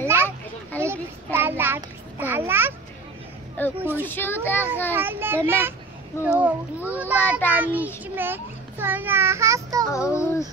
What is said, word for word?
Salat, salat, kuşu da deme, yoğurtla da içme, sonra hasta olur.